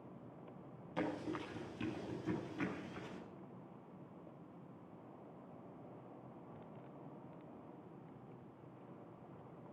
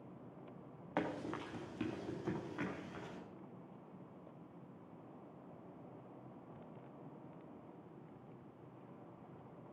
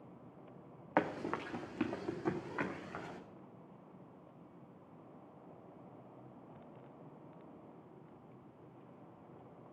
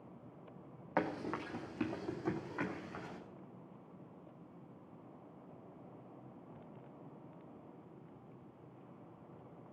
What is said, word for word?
(no speech)